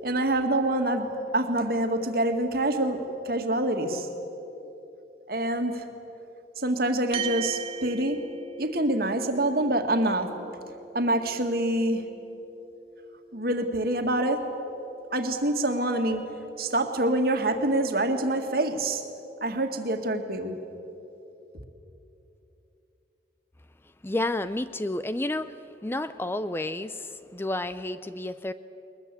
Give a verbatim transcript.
And I have the one I've, I've not been able to get even casual casualties. And sometimes I get just pity. You can be nice about them, but I'm not. I'm actually really pity about it. I just need someone, I mean, stop throwing your happiness right into my face. I hurt to be a third wheel. Yeah, me too. And you know, not always do I hate to be a third